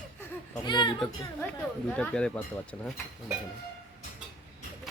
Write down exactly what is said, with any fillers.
তখন দুটো দুইটা পেয়ারে পারতে পারছে না।